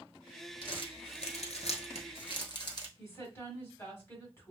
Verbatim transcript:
He set down his basket of tools.